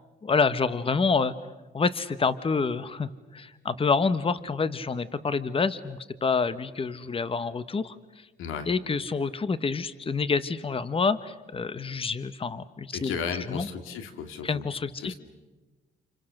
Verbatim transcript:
Voilà, genre vraiment, heu, en fait, c'était un peu, heu, un peu marrant de voir qu'en fait, j'en ai pas parlé de base, donc c'était pas lui que je voulais avoir en retour Mouais. et que son retour était juste négatif envers moi, heu, je enfin, Et qu'il y utiliser avait rien de harcèlement, constructif quoi, rien de surtout. C'est constructif. ç